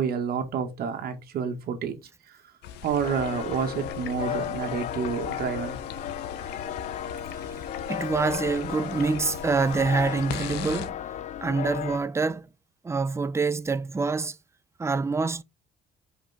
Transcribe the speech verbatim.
A lot of the actual footage, or uh, was it more narrative driven? It was a good mix. Uh, they had incredible underwater uh, footage that was almost